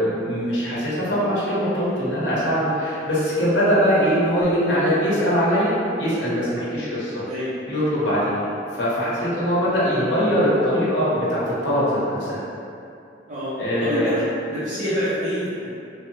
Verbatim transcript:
مش حاسسها، فما عشان كده بطّلت إن أنا أساعده، بس كان بدأ بقى إيه، إن هو يرن عليَّ بيسأل عليَّ، يسأل بس ما يدّيش قصّة، أيوه. يطلب بعدين، ف فحسيت إن هو بدأ يغيّر الطريقة بتاعة الطلب ذات نفسها. آه، طب أنت آآ ح النفسية فرقت معاك؟